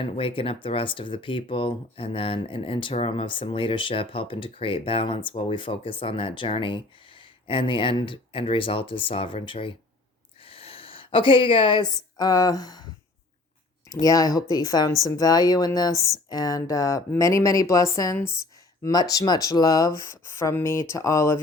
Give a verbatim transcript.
and waking up the rest of the people, and then an interim of some leadership helping to create balance while we focus on that journey. And the end end result is sovereignty. Okay, you guys. Uh, yeah, I hope that you found some value in this, and uh, many, many blessings. Much, much love from me to all of you.